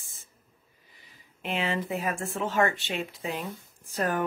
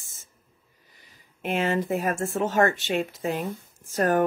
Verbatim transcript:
and they have this little heart-shaped thing. So